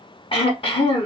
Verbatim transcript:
(no speech)